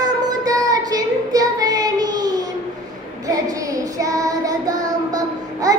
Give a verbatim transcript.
चिन्त्यवेणीं भजे शारदाम्ब